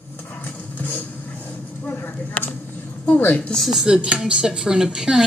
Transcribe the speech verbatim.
All right, this is the time set for an appearance.